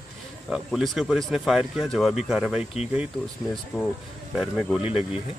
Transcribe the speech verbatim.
Police के ऊपर इसने फायर किया, जवाबी कार्रवाई की गई तो उसमें इसको पैर में गोली लगी है।